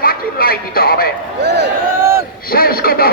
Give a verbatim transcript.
চাকরির রায় দিতে হবে। শেষ কথা